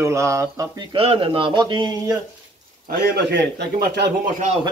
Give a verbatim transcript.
Lá tá picando na modinha. Aí, minha gente, aqui uma chave, vou mostrar o